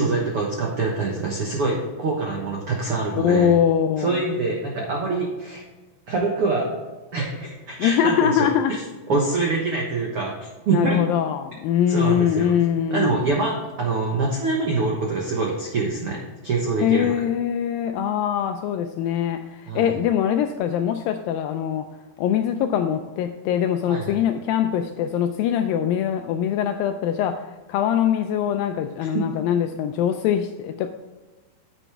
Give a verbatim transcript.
素材とかを使ってたりとかして、すごい高価なものたくさんあるので、そういう意味で、なんかあまり軽くは、なんていうんでしょう、おすすめできないというか、なるほど。うーそうなんですよ。あ、でん。も山、あの、夏の山に登ることがすごい好きですね。軽装できるので。へえ、ああ、そうですね。え、ではもあれですか、じゃあもしかしたら、あの、お水とか持ってって、でもそい。のはいは次の、い。キャンプして、その次の日お水が、お水がなくなったら、じゃあ、川の水をなんか、あの、なんか何ですか、浄水して、えっと、